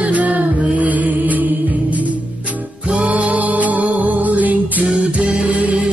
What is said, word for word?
away, calling today.